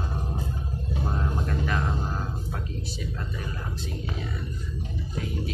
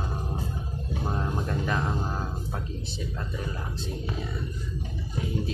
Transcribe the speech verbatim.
maganda ang uh, pag-iisip at relaxing. Ayan. Kaya hindi